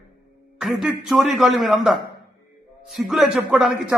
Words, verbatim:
credit చోరీ గాళ్ళు మీరందరూ సిగ్గులే చెప్పుకోవడానికి